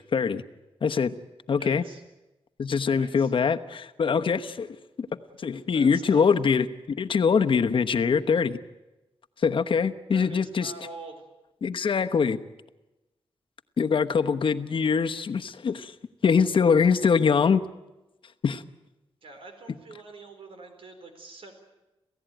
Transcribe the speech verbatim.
thirty. I said, okay. Let's just say we feel bad, but okay. You're too old to be a, you're too old to be an adventurer. You're thirty. So okay, you should just just exactly. You got a couple good years. Yeah, he's still he's still young. Yeah, I don't feel any older than I did like seven,